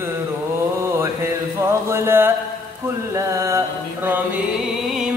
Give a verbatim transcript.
روح الفضل كل رميم